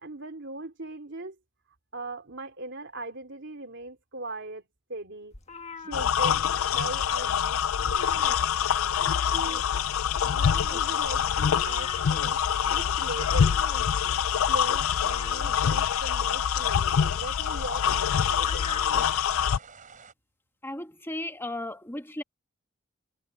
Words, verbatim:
And when role changes, uh, my inner identity remains quiet, steady, shaping how I move forward. So, now I would like to ask you, which labels clothes on you breathe the most lightly? What are your thoughts on this? I would say uh, which